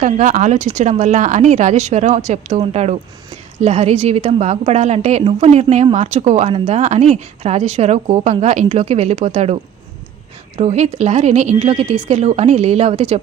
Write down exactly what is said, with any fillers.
మూర్ఖంగా ఆలోచించడం వల్ల అని రాజేశ్వరరావు చెప్తూ ఉంటాడు. లహరి జీవితం బాగుపడాలంటే నువ్వు నిర్ణయం మార్చుకో ఆనంద అని రాజేశ్వరరావు కోపంగా ఇంట్లోకి వెళ్ళిపోతాడు. రోహిత్ లహరిని ఇంట్లోకి తీసుకెళ్ళు అని లీలావతి చెప్తాడు.